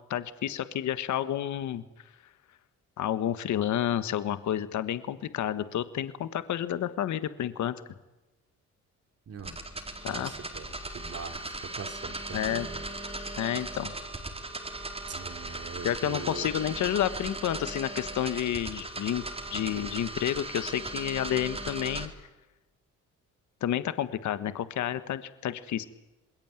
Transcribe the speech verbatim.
tá difícil aqui de achar algum, algum freelance, alguma coisa, tá bem complicado. Eu tô tendo que contar com a ajuda da família por enquanto, cara. Ja, Tá? super, good luck, tô passando É, também. é, então. Pior que eu não consigo nem te ajudar por enquanto, assim, na questão de, de, de, de emprego, que eu sei que a D M também, também tá complicado, né? Qualquer área tá, di- tá difícil.